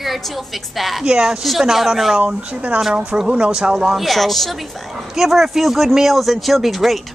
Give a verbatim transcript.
Or two will fix that. Yeah, she's she'll been out on right. her own. She's been on her own for who knows how long. Yeah, so she'll be fine. Give her a few good meals and she'll be great.